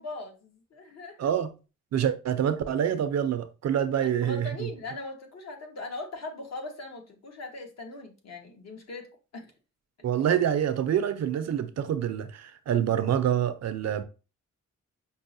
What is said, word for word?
باظ. اه مش اعتمدت عليا، طب يلا بقى كل واحد بقى انتوا ي- غلطانين، انا ما قلتلكوش هتمضوا، انا قلت هطبخ اه، بس انا ما قلتلكوش هت... استنوني يعني، دي مشكلتكم. والله دي حقيقة. طب ايه رأيك في الناس اللي بتاخد ال- البرمجة،